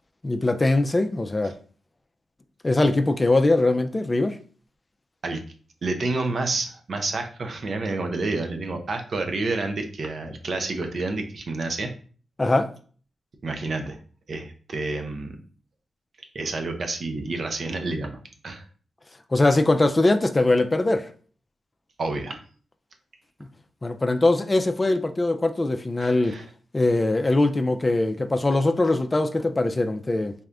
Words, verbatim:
Mi Platense, o sea, es al equipo que odia realmente, River. Al- le tengo más, más asco, mira, mira cómo te lo digo, le tengo asco a River antes que al clásico estudiante que Gimnasia. Ajá. Imagínate, este, mm, es algo casi irracional, digamos. O sea, si contra estudiantes te duele perder. Obvio. Bueno, pero entonces ese fue el partido de cuartos de final, eh, el último que, que pasó. Los otros resultados, ¿qué te parecieron? ¿Te,